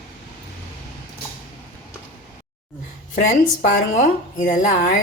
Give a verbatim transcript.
friends பாருங்க, இதெல்லாம்